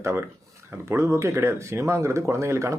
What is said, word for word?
தவறு. அது பொழுதுபோக்கே கிடையாது. சினிமாங்கிறது குழந்தைங்களுக்கான